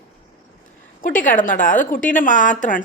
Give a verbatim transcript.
കുട്ടി കിടന്നോടാ, അത് കുട്ടീനെ മാത്രമാണ്.